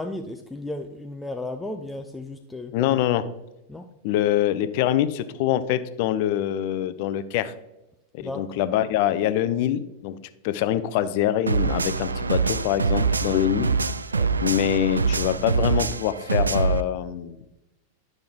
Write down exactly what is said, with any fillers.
Pyramide, est-ce qu'il y a une mer là-bas ou bien c'est juste... euh, Non, non, non. Non? Le- les pyramides se trouvent en fait dans le, dans le Caire. Et donc D'accord. là-bas, il y a, il y a le Nil. Donc tu peux faire une croisière une- avec un petit bateau, par exemple, dans le Nil. Ouais. Mais tu vas pas vraiment pouvoir faire, euh,